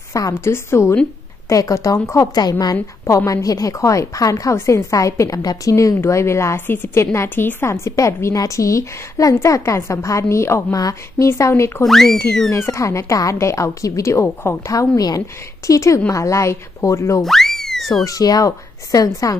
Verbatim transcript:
สามจุดศูนย์ แต่ก็ต้องขอบใจมันเพราะมันเฮ็ดให้ค่อยผ่านเข้าเส้นชัยเป็นอันดับที่หนึ่งด้วยเวลาสี่สิบเจ็ดนาทีสามสิบแปดวินาทีหลังจากการสัมภาษณ์นี้ออกมามีชาวเน็ตคนหนึ่งที่อยู่ในสถานการณ์ได้เอาคลิปวิดีโอของเท้าเหงียนที่ถึงมหาลัยโพสต์ลงโซเชียลเซิงสั่ง